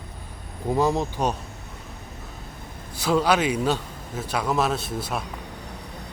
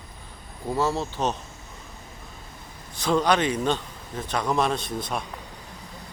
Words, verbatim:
구마모토 성 아래에 있는 자그마한 신사.